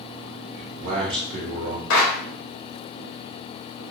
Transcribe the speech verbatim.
Last they were on